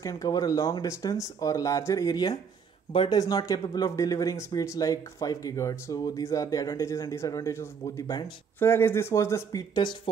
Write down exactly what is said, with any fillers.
can cover a long distance or larger area, but is not capable of delivering speeds like five gigahertz. So these are the advantages and disadvantages of both the bands. So yeah guys, this was the speed test for